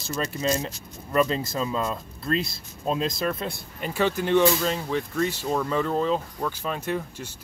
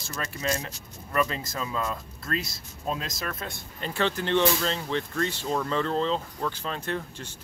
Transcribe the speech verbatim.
To recommend rubbing some uh, grease on this surface and coat the new O-ring with grease or motor oil, works fine too. Just